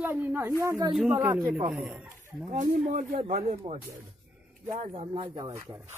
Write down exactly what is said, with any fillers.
यहाँ मोर जाए भले मोर जाए जहाँ जमना जाए।